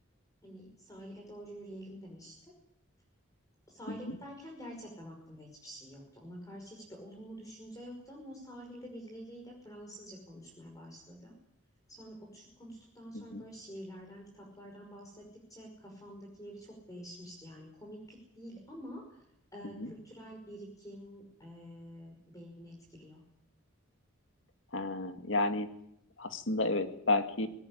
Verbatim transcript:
Hani, sahile doğru yürüyelim demişti. Hı Sahile hı. giderken gerçekten aklımda hiçbir şey yoktu. Ona karşı hiçbir olumlu düşünce yoktu ama o sahilde birileriyle Fransızca konuşmaya başladı. Sonra oturup konuştuktan Hı sonra hı. böyle şiirlerden, kitaplardan bahsettikçe kafamdaki yeri çok değişmişti. Yani komiklik değil ama Hı e, hı. kültürel birikim e, beynimi etkiliyor. Ha, yani aslında evet, belki